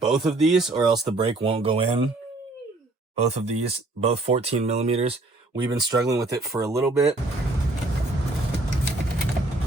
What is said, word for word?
both of these, or else the brake won't go in. Both of these, both fourteen millimeters. We've been struggling with it for a little bit.